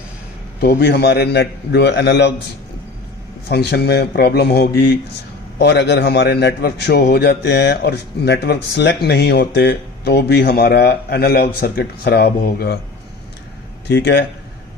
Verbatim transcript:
तो भी हमारे नेट जो एनालॉग फंक्शन में प्रॉब्लम होगी। और अगर हमारे नेटवर्क शो हो जाते हैं और नेटवर्क सेलेक्ट नहीं होते तो भी हमारा एनालॉग सर्किट ख़राब होगा। ठीक है,